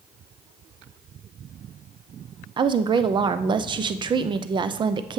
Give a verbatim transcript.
I was in great alarm lest she should treat me to the Icelandic kiss.